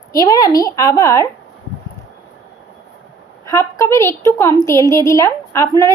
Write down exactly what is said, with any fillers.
এবার আমি আবার হাফ কাপের একটু কম তেল দিয়ে দিলাম। আপনারা